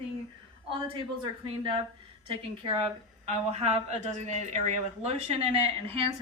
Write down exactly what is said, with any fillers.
All the tables are cleaned up, taken care of. I will have a designated area with lotion in it and hand